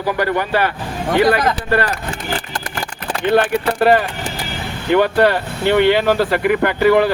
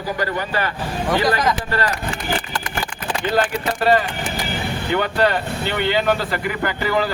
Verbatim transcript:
ಬರ್ರಿ ಒಂದ ಇಲ್ಲಾಗಿತ್ತಂದ್ರ ಇಲ್ಲಾಗಿತ್ತಂದ್ರ ಇವತ್ತ ನೀವು ಏನೊಂದು ಸಕ್ರಿ ಫ್ಯಾಕ್ಟ್ರಿ ಒಳಗೆ